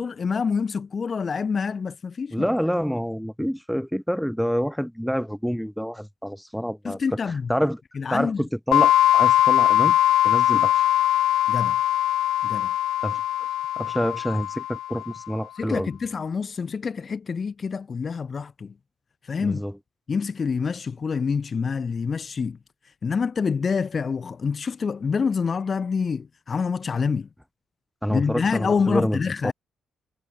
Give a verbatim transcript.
دكتور امام ويمسك كوره لعيب مهاري، بس مفيش لا مفيش. لا، ما هو ما فيش في فرق. ده واحد لاعب هجومي وده واحد بتاع نص ملعب. شفت انت يا انت عارف انت عارف جدعان؟ كنت تطلع، عايز تطلع امام، تنزل قفشه. جدع جدع. قفشه قفشه قفشه هيمسك لك الكوره في نص الملعب يمسك حلو لك قوي. التسعة ونص، يمسك لك الحتة دي كده كلها براحته، فاهم؟ بالظبط. يمسك اللي يمشي كورة يمين شمال، اللي يمشي. انما انت بتدافع وخ... انت شفت بقى بيراميدز النهارده يا ابني عمل ماتش عالمي، انا ما اتفرجتش النهائي على اول ماتش مرة في بيراميدز تاريخها.